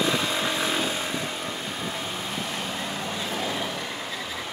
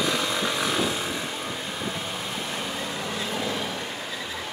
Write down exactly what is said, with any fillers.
(no speech)